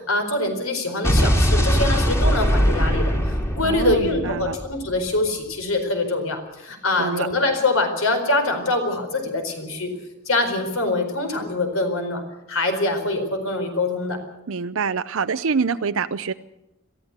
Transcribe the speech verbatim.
啊，做点自己喜欢的小事，这些呢其实都能缓解压力的。规律的哦，明运动和白了。充足的休息其实也特别重要。啊，总的来说吧，只要家长照顾好自己的情绪，家庭氛围通常就会更温暖，孩子呀会也会更容易沟通的。明白了，好的，谢谢您的回答，我学